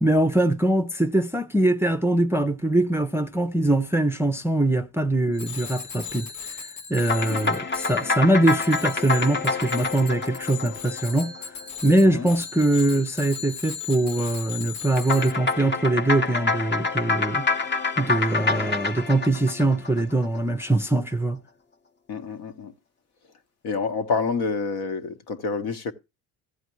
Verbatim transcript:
Mais en fin de compte, c'était ça qui était attendu par le public, mais en fin de compte, ils ont fait une chanson où il n'y a pas du, du rap rapide. Euh, ça, ça m'a déçu personnellement parce que je m'attendais à quelque chose d'impressionnant. Mais je pense que ça a été fait pour euh, ne pas avoir de conflit entre les deux, ou bien de, de, de, euh, de compétition entre les deux dans la même chanson, tu vois. Mm, mm, mm, mm. Et en, en parlant de, quand tu es revenu sur